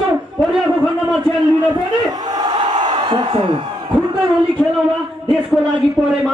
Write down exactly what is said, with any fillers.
परिवारको खण्डमा च्यान लिन पनि सक्छौँ। खुट्टा होली खेलौँला देशको लागि परेमा